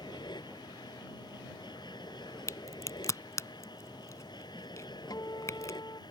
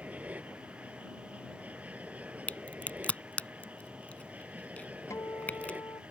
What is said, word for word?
(no speech)